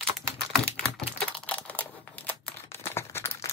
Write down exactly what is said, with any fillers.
(no speech)